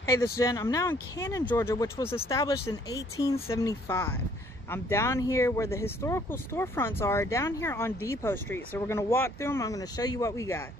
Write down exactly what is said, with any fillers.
Hey, this is Jen. I'm now in Cannon, Georgia, which was established in eighteen seventy-five. I'm down here where the historical storefronts are, down here on Depot Street. So we're going to walk through them. I'm going to show you what we got.